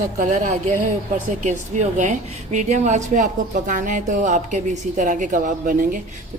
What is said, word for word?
Colour आ गया है, ऊपर से क्रिस्पी हो गए। मीडियम आंच पे आपको पकाना है तो आपके भी इसी तरह के कबाब बनेंगे।